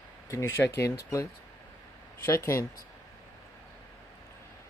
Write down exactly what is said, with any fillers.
Can you shake hands, please? Shake hands.